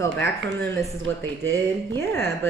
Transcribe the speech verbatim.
Fell back from them, this is what they did. Yeah, but